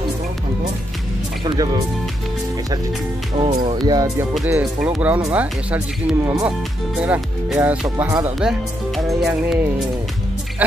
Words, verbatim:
Pasal jab S R G T. Oh, ya dia pode polo ground nga S R G T ni mo mo. Tera ya sok baha da de. Ara yang ni